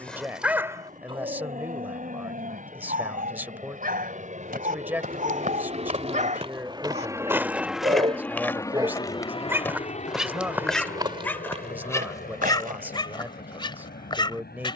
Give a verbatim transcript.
reject unless some new line of argument is found to support them. To reject the beliefs which even appear openly anti-Christ, however close to the exemption, is not reasoning, and is not what the philosophy advocates. The word nature